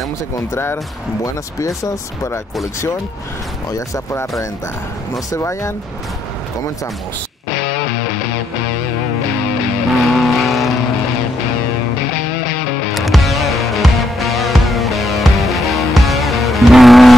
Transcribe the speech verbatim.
Podemos encontrar buenas piezas para colección o ya sea para reventa. No se vayan, comenzamos.